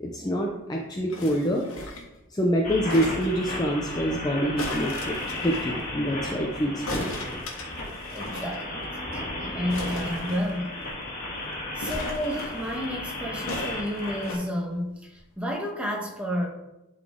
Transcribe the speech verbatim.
It's not actually colder. So metals basically just transfers body heat more quickly, and that's why it feels cold. So my next question for you is, um, why do cats purr?